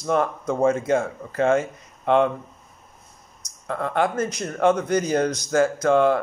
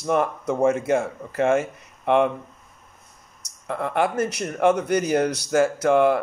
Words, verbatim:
not the way to go, okay? Um, I've mentioned in other videos that uh,